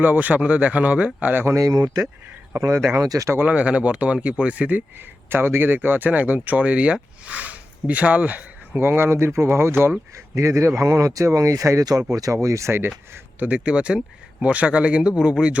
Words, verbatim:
অবশ্যই আপনাদের দেখানো হবে। আর এখন এই মুহূর্তে আপনাদের দেখানোর চেষ্টা করলাম এখানে বর্তমান কি পরিস্থিতি। চারদিকে দেখতে পাচ্ছেন একদম চর এরিয়া, বিশাল গঙ্গা নদীর প্রবাহ, জল ধীরে ধীরে ভাঙন হচ্ছে এবং এই সাইডে চর পড়ছে অপোজিট সাইডে। তো দেখতে পাচ্ছেন বর্ষাকালে কিন্তু পুরোপুরি